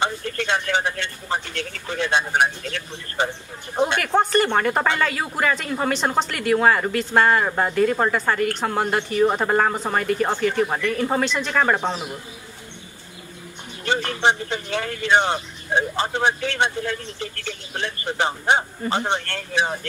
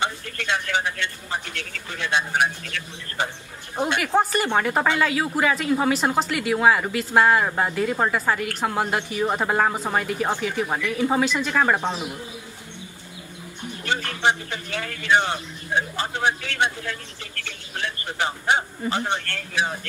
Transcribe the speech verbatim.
Okay, कसले भन्यो तपाईँलाई यो कुरा चाहिँ इन्फर्मेसन कसले दियो? उहाँहरू बिचमा धेरैपल्ट शारीरिक सम्बन्ध थियो अथवा लामो समयदेखि अफेयर थियो भन्ने इन्फर्मेसन चाहिँ कहाँबाट पाउनुभयो? यो इन्फर्मेसन यहीँनिर अथवा त्यही मान्छेलाई पनि त्यतिकै इन्फ्लुएन्स सोध्दा हुन्छ अथवा यहीँनिर